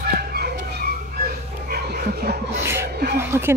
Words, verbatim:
Okay.